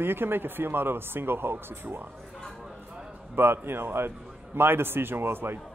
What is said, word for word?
You can make a film out of a single hoax if you want, but you know, I, my decision was like,